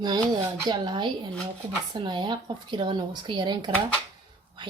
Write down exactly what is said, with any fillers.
yaanyada jeclahay ee loo ku badsanayaa qofkii rabana wuu iska yareyn karaa